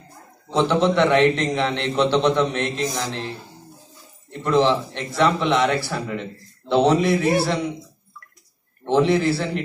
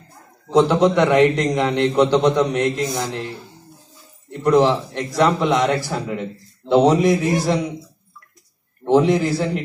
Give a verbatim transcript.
కొత్త కొత్త రైటింగ్ కానీ కొత్త కొత్త మేకింగ్ కానీ. ఇప్పుడు example RX hundred, the only reason only reason